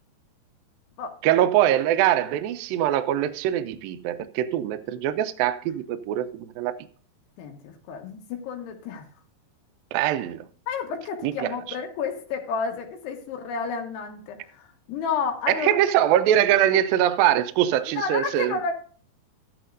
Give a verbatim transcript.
Che lo puoi legare benissimo alla collezione di pipe, perché tu mentre giochi a scacchi ti puoi pure fumare la pipa. Senti, ascolta, secondo te... Ma Bello, io perché ti mi chiamo piace. per queste cose che sei surreale andante? No, E che allora, ne so, vuol dire che non hai niente da fare. Scusa, ci- no, non se- è che non se- è...